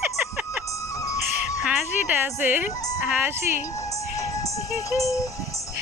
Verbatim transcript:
হাসিটা আছে হাসি